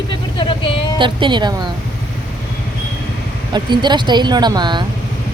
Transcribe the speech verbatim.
ತರ್ತೀನಿ ರಮ್ಮ. ಅವ್ಳು ತಿಂತಿರೋ ಸ್ಟೈಲ್ ನೋಡಮ್ಮ.